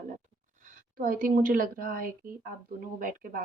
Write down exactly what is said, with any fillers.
गलत हो। तो आई थिंक मुझे लग रहा है कि आप दोनों को बैठ के बात